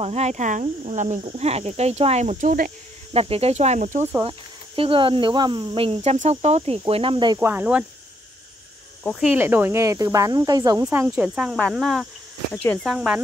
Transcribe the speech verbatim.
Khoảng hai tháng là mình cũng hạ cái cây choai một chút đấy, đặt cái cây choai một chút xuống. Chứ nếu mà mình chăm sóc tốt thì cuối năm đầy quả luôn. Có khi lại đổi nghề từ bán cây giống sang chuyển sang bán chuyển sang bán